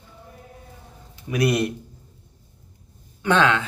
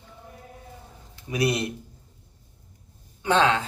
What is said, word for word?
มื้อนี้มา